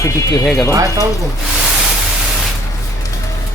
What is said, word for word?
বিক্রি হয়ে গেল।